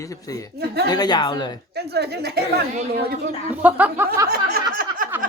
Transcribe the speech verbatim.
ยี่สิบสี่นี่ก็ยาวเลยจังสวยจังไหนบ้านโลโลอยู่